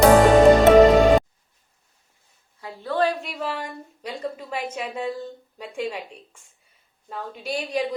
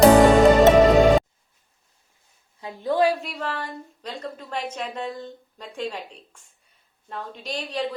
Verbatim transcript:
Hello everyone, welcome to my channel Mathematics. Now today we are going